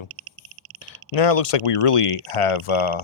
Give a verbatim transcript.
Now it looks like we really have uh,